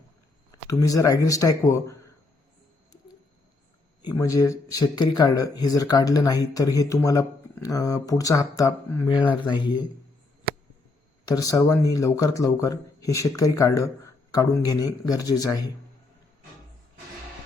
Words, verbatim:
तुम्ही जर ॲग्रीस्टॅक व म्हणजे शेतकरी कार्ड हे जर काढलं नाही तर हे तुम्हाला पुढचा हप्ता मिळणार नाहीये. तर सर्वांनी लवकरात लवकर हे शेतकरी कार्ड काढून घेणे गरजेचे आहे.